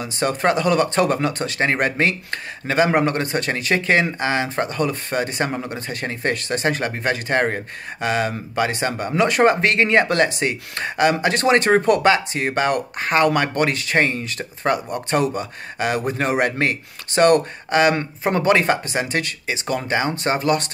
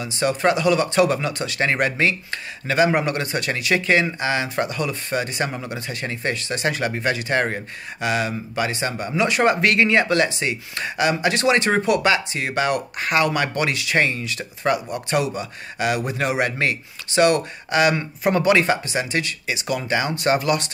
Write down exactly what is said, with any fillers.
And so throughout the whole of October, I've not touched any red meat. In November, I'm not going to touch any chicken. And throughout the whole of uh, December, I'm not going to touch any fish. So essentially, I'll be vegetarian um, by December. I'm not sure about vegan yet, but let's see. Um, I just wanted to report back to you about how my body's changed throughout October uh, with no red meat. So um, from a body fat percentage, it's gone down. So I've lost